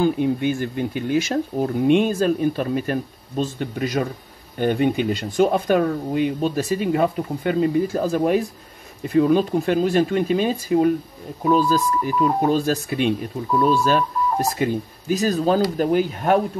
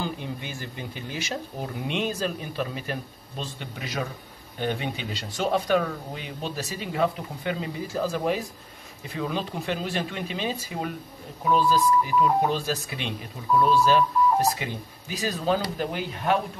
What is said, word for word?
non-invasive ventilation or nasal intermittent positive pressure uh, ventilation. So after we put the setting, you have to confirm immediately. Otherwise, if you will not confirm within twenty minutes, he will close this. It will close the screen. It will close the, the screen. This is one of the way how to